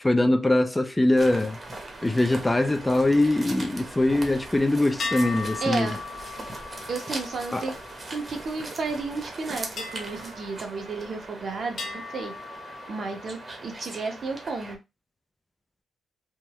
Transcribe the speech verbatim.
foi dando pra sua filha os vegetais e tal, e, e foi adquirindo gosto também, né? Você mesmo. É, eu sim, só não sei o que, que eu faria um espinafre assim, hoje em dia. Talvez ele refogado, não sei. Mas eu, se tivesse, eu como.